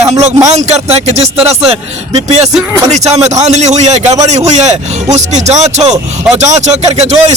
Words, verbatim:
हम लोग मांग करते हैं कि जिस तरह से बीपीएससी परीक्षा में धांधली हुई है, गड़बड़ी हुई है, उसकी जांच हो और जांच हो करके जो